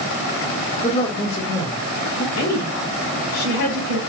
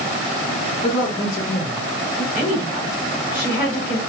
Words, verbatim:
But what was it mean? To pay. She had to